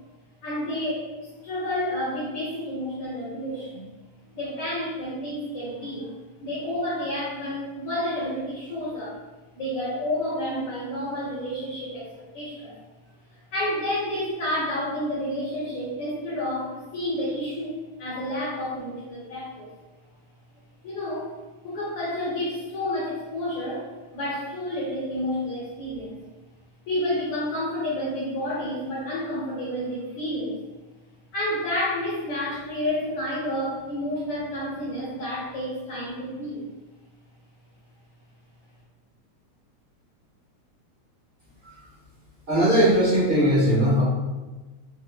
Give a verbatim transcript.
and they struggle uh, with basic emotional regulation. They panic when things get deep. They overreact when vulnerability shows up. They get overwhelmed by normal relationship expectations. And then they start doubting the relationship instead of seeing the issue as a lack of emotional practice. You know, hookup culture gives so much exposure but so little emotional experience. People become comfortable with bodies but uncomfortable with feelings. And that mismatch creates a kind of emotional clumsiness that takes time to heal. Another interesting thing is, you know,